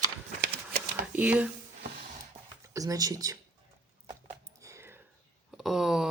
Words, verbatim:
І, значить, о,